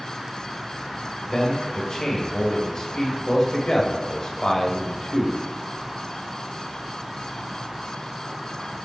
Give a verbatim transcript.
Then the chain holding his feet close together was filed in two.